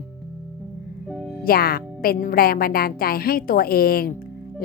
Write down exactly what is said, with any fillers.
อยากเป็นแรงบันดาลใจให้ตัวเอง